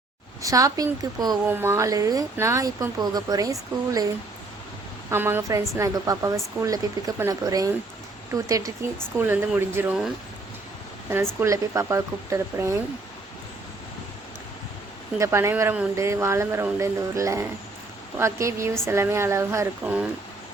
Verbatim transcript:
ஷாப்பிங்க்கு போவோம் மாலு. நான் இப்போ போக போகிறேன் ஸ்கூலு. ஆமாங்க ஃப்ரெண்ட்ஸ், நான் இப்போ பாப்பாவை ஸ்கூலில் போய் பிக்கப் பண்ண போகிறேன். டூ தேர்ட்டிக்கு ஸ்கூல் வந்து முடிஞ்சிடும். அதனால் ஸ்கூலில் போய் பாப்பாவை கூப்பிட்டு வர போகிறேன். இங்கே பனை மரம் உண்டு, வாழை மரம் உண்டு இந்த ஊரில். வாக்கே வியூஸ் எல்லாமே அழகாக இருக்கும்.